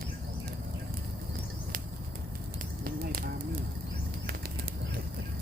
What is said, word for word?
ให้ตามนี่